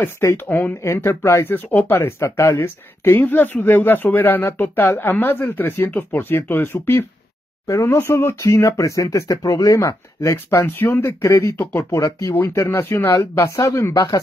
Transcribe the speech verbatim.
State-Owned Enterprises o paraestatales, que infla su deuda soberana total a más del trescientos por ciento de su P I B. Pero no solo China presenta este problema. La expansión de crédito corporativo internacional basado en bajas